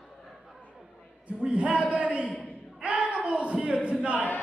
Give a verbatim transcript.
Do we have any animals here tonight?